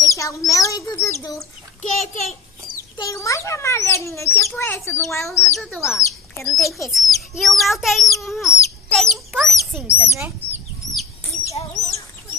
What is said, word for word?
Esse é o meu e do Dudu, que tem, tem umas amarelinhas, tipo esse, não é o do Dudu, ó, porque não tem risco. E o meu tem, tem por cinza, né? Então...